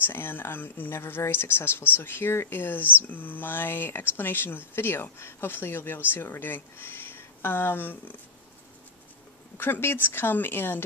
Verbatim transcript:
and I'm never very successful. So here is my explanation with video. Hopefully you'll be able to see what we're doing. Um, crimp beads come in